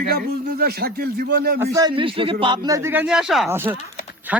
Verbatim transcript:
বুঝলো যে শাকিল জীবনে মিষ্টি পাবনার দিকে নিয়ে আসা